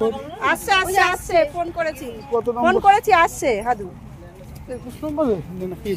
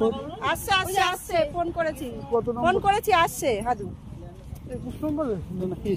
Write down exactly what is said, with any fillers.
আসছে আসছে আসছে ফোন করেছি ফোন করেছি আসছে হাদু